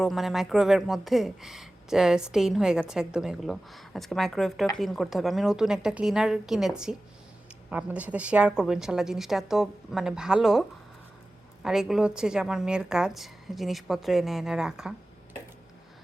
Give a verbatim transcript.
মানে মাইক্রোওয়েভের মধ্যে স্টেইন হয়ে গেছে একদম এগুলো। আজকে মাইক্রোওয়েভটাও ক্লিন করতে হবে। আমি নতুন একটা ক্লিনার কিনেছি, আপনাদের সাথে শেয়ার করবো ইনশাল্লাহ। জিনিসটা এত মানে ভালো। আর এগুলো হচ্ছে যে আমার মেয়ের কাজ, জিনিসপত্র এনে এনে রাখা।